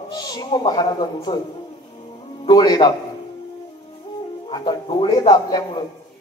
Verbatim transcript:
शिव महाराजांचं डोळे दाबले. आता डोळे दाबल्यामुळं